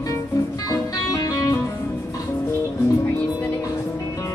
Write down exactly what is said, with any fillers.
(no speech)